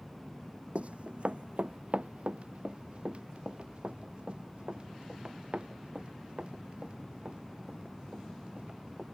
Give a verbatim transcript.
(no speech)